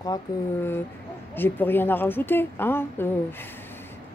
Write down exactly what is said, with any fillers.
Je crois que j'ai plus rien à rajouter. Hein euh...